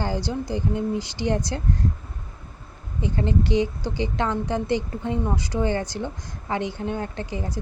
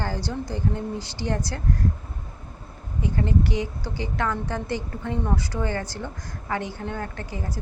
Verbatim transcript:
আয়োজন। তো এখানে মিষ্টি আছে, এখানে কেক। তো কেকটা আনতে আনতে একটুখানি নষ্ট হয়ে গেছিলো, আর এখানেও একটা কেক আছে।